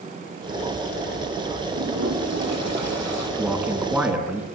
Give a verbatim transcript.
Walking quietly